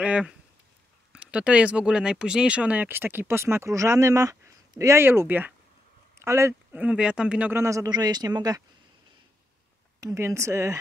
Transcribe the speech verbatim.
To ta jest w ogóle najpóźniejsza, ona jakiś taki posmak różany ma. Ja je lubię, ale mówię, ja tam winogrona za dużo jeść nie mogę, więc